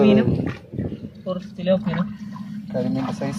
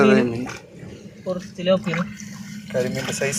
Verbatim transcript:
കുറച്ച് തിലോപ്പിയാണ് കരിമീൻ്റെ സൈസ്